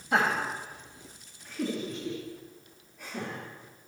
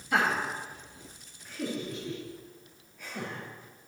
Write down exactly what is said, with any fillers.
Ha!